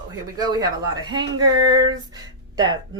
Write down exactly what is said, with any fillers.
Here we go. We have a lot of hangers that